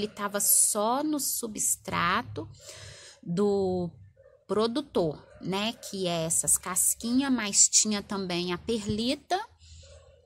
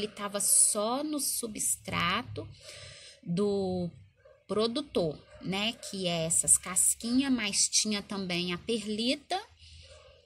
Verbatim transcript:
ele estava só no substrato do produtor, né? Que é essas casquinhas, mas tinha também a perlita